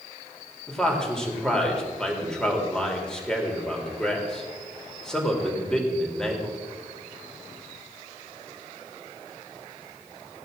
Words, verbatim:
The fox was surprised to find the trout lying scattered about the grass, some of them bitten and mangled.